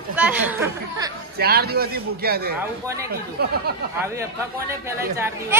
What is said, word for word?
ચાર દિવસથી ભૂખ્યા છે. આવું કોને કીધું? આવી અફવા કોને ફેલાઈ? ચાર દિવસ